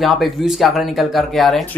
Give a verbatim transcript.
यहाँ पे व्यूज के आंकड़े निकल करके आ रहे हैं।